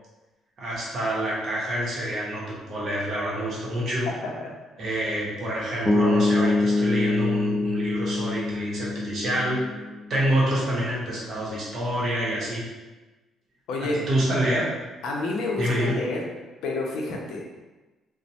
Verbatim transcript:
hasta la caja del cereal no te puedo leer, la verdad me gusta mucho. Eh, por ejemplo, no sé, ahorita estoy leyendo un, un libro sobre inteligencia artificial. Tengo otros también empezados de historia y así. ¿A ti Oye, te gusta leer? a mí me Dime, gusta dime. leer, pero fíjate.